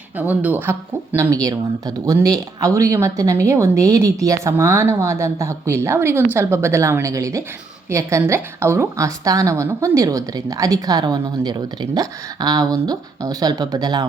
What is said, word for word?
ಒಂದು ಹಕ್ಕು ನಮಗೆ ಇರುವಂಥದ್ದು. ಒಂದೇ ಅವರಿಗೆ ಮತ್ತು ನಮಗೆ ಒಂದೇ ರೀತಿಯ ಸಮಾನವಾದಂಥ ಹಕ್ಕು ಇಲ್ಲ. ಅವರಿಗೊಂದು ಸ್ವಲ್ಪ ಬದಲಾವಣೆಗಳಿದೆ. ಯಾಕಂದರೆ ಅವರು ಆ ಸ್ಥಾನವನ್ನು ಹೊಂದಿರೋದರಿಂದ, ಅಧಿಕಾರವನ್ನು ಹೊಂದಿರೋದರಿಂದ ಆ ಒಂದು ಸ್ವಲ್ಪ ಬದಲಾವಣೆ